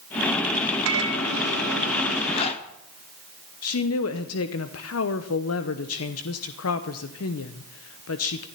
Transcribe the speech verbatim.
She knew it had taken a powerful lever to change Mister Cropper's opinion, but she